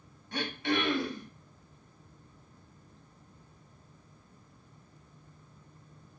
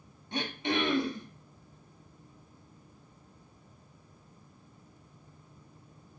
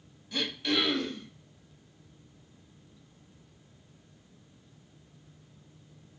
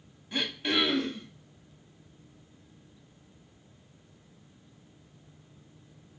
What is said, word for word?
(no speech)